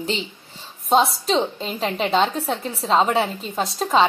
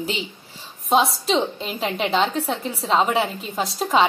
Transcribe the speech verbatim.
first ఏంటంటే dark circles రావడానికి first